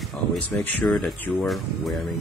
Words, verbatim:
Always make sure that you are wearing